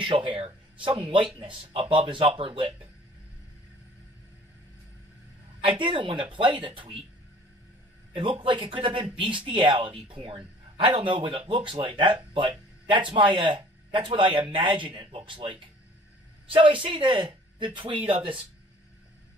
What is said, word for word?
facial hair, some whiteness above his upper lip. I didn't want to play the tweet. It looked like it could have been bestiality porn. I don't know what it looks like, that, but that's my uh, that's what I imagine it looks like. So I see the the tweet of this